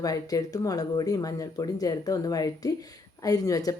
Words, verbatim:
വഴറ്റിയെടുത്ത് മുളക് പൊടിയും മഞ്ഞൾപ്പൊടിയും ചേർത്ത് ഒന്ന് വഴറ്റി അരിഞ്ഞു വെച്ച